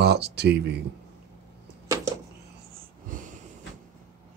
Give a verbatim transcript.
Arts T V.